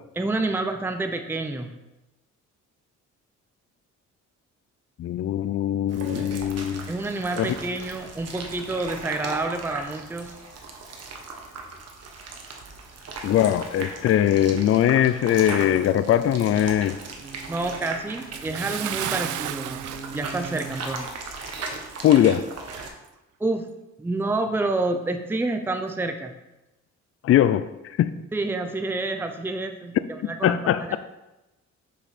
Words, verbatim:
Es un animal bastante pequeño. Mm. Es un animal pequeño, un poquito desagradable para muchos. Wow, este, no es eh, garrapata, no es... No, casi, es algo muy parecido. Ya está cerca, entonces. Pulga. Uf, no, pero sigues estando cerca. Piojo. Sí, así es, así es.